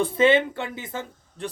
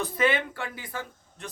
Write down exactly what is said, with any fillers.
same condition जो